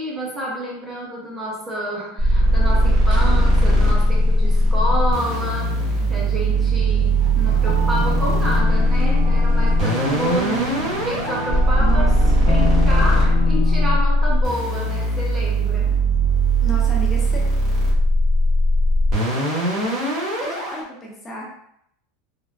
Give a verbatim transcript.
sabe, lembrando do nosso, da nossa infância, do nosso tempo de escola, que a gente não preocupava com nada, né? Era uma época boa, a gente só preocupava em brincar e tirar nota boa, né? Você lembra? Nossa, amiga, você... Vou pensar.